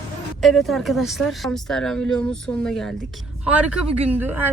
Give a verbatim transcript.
Evet arkadaşlar, Amsterdam vlogumuz sonuna geldik. Harika bir gündü. Her